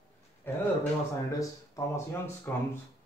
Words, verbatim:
Another famous scientist, Thomas Young, comes